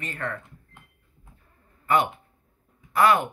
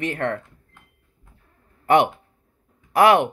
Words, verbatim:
beat her. Oh. Oh!